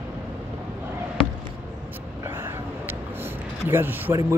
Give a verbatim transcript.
You guys are sweating.